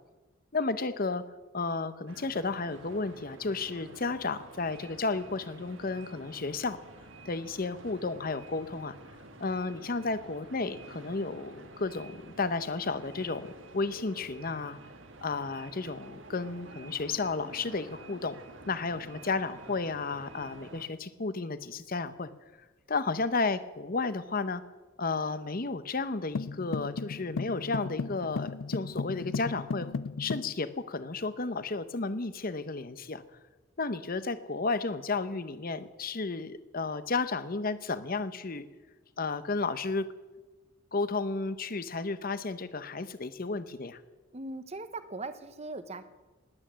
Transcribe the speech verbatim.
那么这个呃，可能牵扯到还有一个问题啊，就是家长在这个教育过程中跟可能学校的一些互动还有沟通啊。嗯，你像在国内可能有各种大大小小的这种微信群啊，啊、这种跟可能学校老师的一个互动，那还有什么家长会啊，啊、每个学期固定的几次家长会，但好像在国外的话呢，呃，没有这样的一个就是没有这样的一个这种所谓的一个家长会，甚至也不可能说跟老师有这么密切的一个联系啊。那你觉得在国外这种教育里面是，呃，家长应该怎么样去，呃，跟老师沟通，去才去发现这个孩子的一些问题的呀？嗯，其实在国外其实也有家